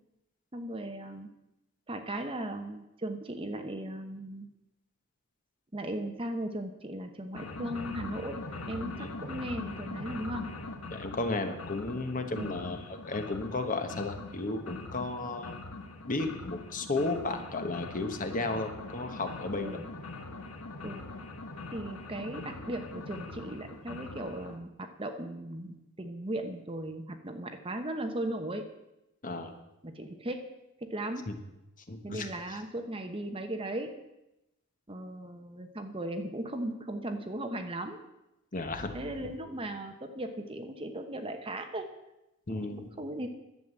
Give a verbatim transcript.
Xong rồi ờ, phải cái là trường chị lại ờ, lại sang rồi, trường chị là trường ngoại thương Hà Nội, em chắc cũng nghe về trường đấy rồi đúng không? Dạ, em có nghe rồi, cũng nói chung là em cũng có gọi sao ta, kiểu cũng có biết một số bạn gọi là kiểu xã giao thôi, có học ở bên đó. Ừ. Thì cái đặc điểm của trường chị lại theo cái kiểu hoạt động tình nguyện rồi hoạt động ngoại khóa rất là sôi nổi, À. mà chị thì thích thích lắm, thế nên là suốt ngày đi mấy cái đấy. ờ, Xong rồi cũng không không chăm chú học hành lắm, Dạ. thế nên đến lúc mà tốt nghiệp thì chị cũng chỉ tốt nghiệp đại khá thôi, Ừ. chứ cũng không có gì.